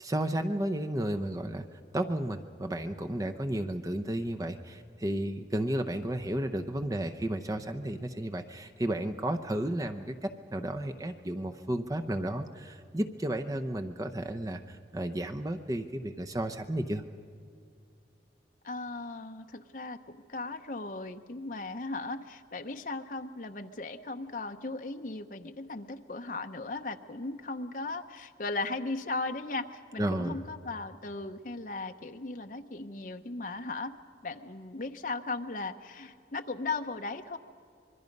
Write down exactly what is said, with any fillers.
So sánh với những người mà, gọi là, tốt hơn mình và bạn cũng đã có nhiều lần tự ti như vậy, thì gần như là bạn cũng đã hiểu ra được cái vấn đề khi mà so sánh thì nó sẽ như vậy. Thì bạn có thử làm một cái cách nào đó hay áp dụng một phương pháp nào đó giúp cho bản thân mình có thể là, ờ, giảm bớt đi cái việc là so sánh này chưa? Ờ, thực ra là cũng có rồi, nhưng mà á hả, bạn biết sao không? Là mình sẽ không còn chú ý nhiều về những cái thành tích của họ nữa và cũng không có, gọi là, hay đi soi đó nha. Mình cũng Rồi, không có vào tường hay là, kiểu như là, nói chuyện nhiều, nhưng mà á hả, bạn biết sao không? Là nó cũng đâu vào đấy thôi.